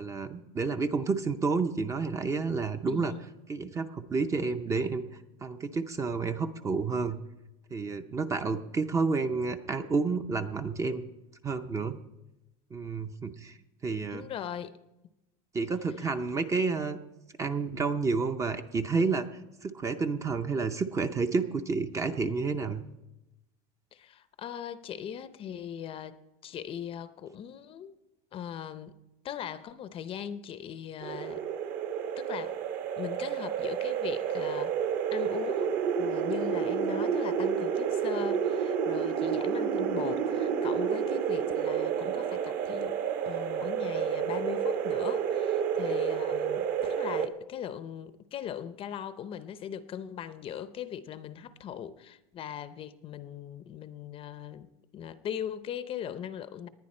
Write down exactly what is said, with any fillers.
Là để làm cái công thức sinh tố như chị nói hồi nãy á, là đúng là Ừm. cái giải pháp hợp lý cho em để em tăng cái chất xơ mà em hấp thụ hơn, thì, ờ, nó tạo cái thói quen, a, ăn uống lành mạnh cho em hơn nữa. Ừm, thì, ờ Đúng rồi. chị có thực hành mấy cái, ơ, ăn rau nhiều hông? Và chị thấy là sức khỏe tinh thần hay là sức khỏe thể chất của chị cải thiện như thế nào? Ơ, chị á thì, ờ, chị, ờ, cũng, ờ, tức là có một thời gian chị, ờ tức là mình kết hợp giữa cái việc, ờ, ăn uống, rồi như là em nói tức là tăng cường chất xơ, rồi chị giảm ăn tinh bột, cộng với cái việc là cũng có phải tập thể dục, ờ, mỗi ngày, à, ba mươi phút nữa. Thì, ờm, tức là cái lượng cái lượng calo của mình nó sẽ được cân bằng giữa cái việc là mình hấp thụ và việc mình mình, ờ, ờ, tiêu cái cái lượng năng lượng này.